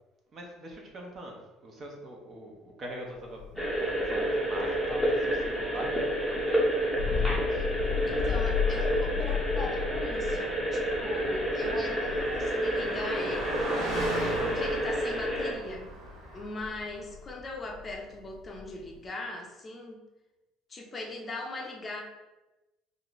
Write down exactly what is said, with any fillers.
Mas deixa eu te perguntar antes. O, seu, o, o, o carregador estava usando fumaça e tal, mas o seu celular não teve também problemas? Então, eu fico preocupada com isso. Tipo, eu ainda não consegui ligar ele porque ele tá sem bateria. Mas quando eu aperto o botão de ligar, assim, tipo, ele dá uma ligada.